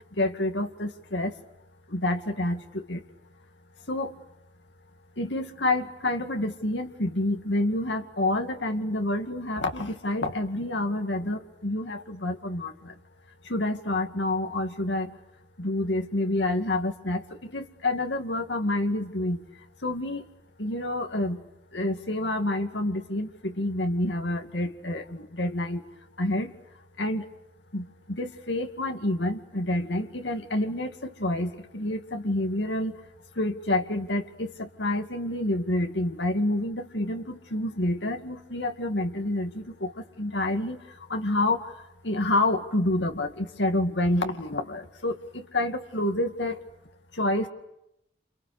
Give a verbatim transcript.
get rid of the stress that's attached to it. So it is kind, kind of a decision fatigue. When you have all the time in the world, you have to decide every hour whether you have to work or not work. Should I start now or should I do this? Maybe I'll have a snack. So it is another work our mind is doing. So we, you know, uh, uh, save our mind from decision fatigue when we have a dead, uh, deadline ahead. And this fake one, even a deadline, it el- eliminates a choice. It creates a behavioral straitjacket that is surprisingly liberating. By removing the freedom to choose later, you free up your mental energy to focus entirely on how how to do the work instead of when to do the work. So it kind of closes that choice